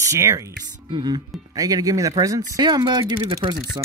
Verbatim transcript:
cherries. Mm-mm. Are you gonna give me the presents? Yeah, I'm gonna give you the presents, son.